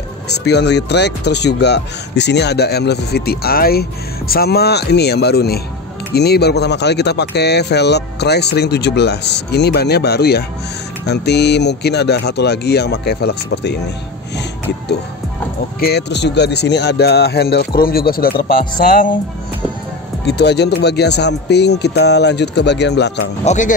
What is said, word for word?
spion retract, terus juga di sini ada M W V T I sama ini yang baru nih. Ini baru pertama kali kita pakai velg Crash ring tujuh belas. Ini bannya baru ya. Nanti mungkin ada satu lagi yang pakai velg seperti ini. Gitu. Oke, terus juga di sini ada handle chrome juga sudah terpasang. Gitu aja untuk bagian samping, kita lanjut ke bagian belakang. Oke guys.